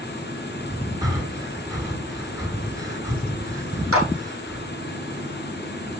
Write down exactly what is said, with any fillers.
(no speech)